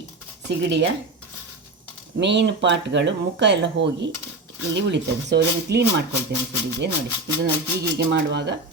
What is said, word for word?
ಸಿಗಡಿಯ main ಪಾರ್ಟ್ಗಳು ಮುಖ ಎಲ್ಲ ಹೋಗಿ ಇಲ್ಲಿ ಉಳಿತದೆ. ಸೊ ಇದನ್ನು ಕ್ಲೀನ್ ಮಾಡ್ಕೊಳ್ತೇನೆ. ಸೊ ಹೀಗೆ ನೋಡಿ, ಇದು ನಾನು ಹೀಗೆ ಹೀಗೆ ಮಾಡುವಾಗ